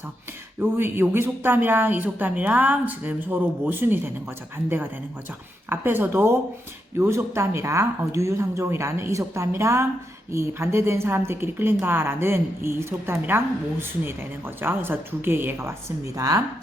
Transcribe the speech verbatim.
요, 여기 속담이랑 이 속담이랑 지금 서로 모순이 되는 거죠. 반대가 되는 거죠. 앞에서도 요 속담이랑 어, 유유상종이라는 이 속담이랑 이 반대된 사람들끼리 끌린다라는 이 속담이랑 모순이 되는 거죠. 그래서 두 개의 예가 왔습니다.